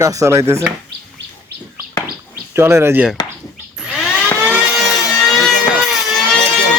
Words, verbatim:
কাজ চালাইতেছে চলে রাজিয়া